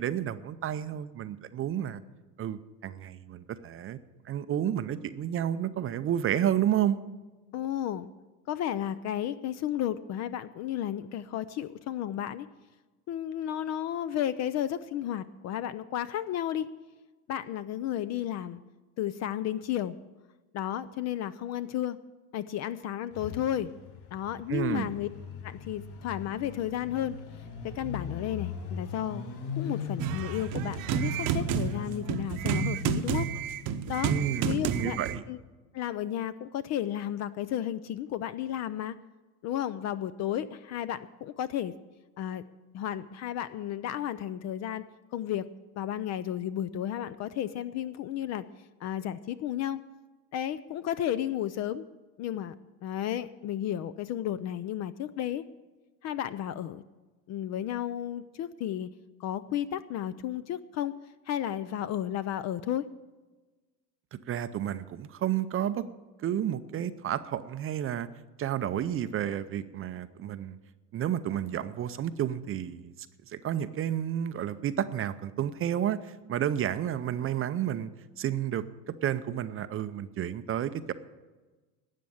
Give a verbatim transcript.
đếm trên đầu ngón tay thôi, mình lại muốn là, ừ, hàng ngày mình có thể ăn uống, mình nói chuyện với nhau nó có vẻ vui vẻ hơn, đúng hông? Ồ, có vẻ là cái cái xung đột của hai bạn cũng như là những cái khó chịu trong lòng bạn ấy, ừm, nó nó về cái giờ giấc sinh hoạt của hai bạn nó quá khác nhau đi. Bạn là cái người đi làm từ sáng đến chiều, đó, cho nên là không ăn trưa, à, chỉ ăn sáng, ăn tối thôi. Đó, nhưng mà Ừm. người bạn thì thoải mái về thời gian hơn. Cái căn bản ở đây này là do cũng một phần là người yêu của bạn không biết sắp xếp thời gian như thế nào cho nó hợp lý, đúng không? Đó, Ừm, người yêu của như bạn, vậy. ừm, làm ở nhà cũng có thể làm vào cái giờ hành chính của bạn đi làm mà, đúng không? Vào buổi tối hai bạn cũng có thể, à, hoàn hai bạn đã hoàn thành thời gian công việc vào ban ngày rồi thì buổi tối hai bạn có thể xem phim cũng như là, à, giải trí cùng nhau. Đấy, cũng có thể đi ngủ sớm, nhưng mà đấy, mình hiểu cái xung đột này nhưng mà trước đây ấy, hai bạn vào ở, ừm, với nhau trước thì có quy tắc nào chung trước không? Hay là vào ở là vào ở thôi? Thực ra tụi mình cũng không có bất cứ một cái thỏa thuận hay là trao đổi gì về việc mà tụi mình nếu mà tụi mình dọn vô sống chung thì s sẽ có những cái, gọi là, quy tắc nào cần tuân theo á. Mà đơn giản là mình may mắn mình xin được cấp trên của mình là, ừ, mình chuyển tới cái chỗ